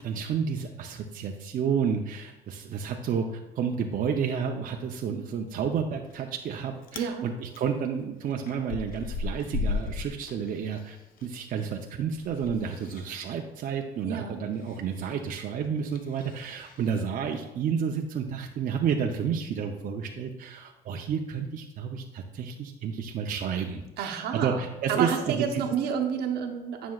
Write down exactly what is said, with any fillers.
dann schon diese Assoziation. Das, das hat so vom Gebäude her, hat es so, so einen Zauberberg-Touch gehabt. Ja. Und ich konnte dann, Thomas Mann war ja ein ganz fleißiger Schriftsteller, der eher nicht ganz so als Künstler, sondern der hatte so Schreibzeiten und ja. da hat er dann auch eine Seite schreiben müssen und so weiter. Und da sah ich ihn so sitzen und dachte mir, habe mir dann für mich wiederum vorgestellt, oh, hier könnte ich, glaube ich, tatsächlich endlich mal schreiben. Aha, also, aber hast du jetzt noch nie irgendwie dann an